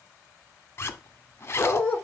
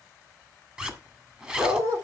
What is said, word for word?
(no speech)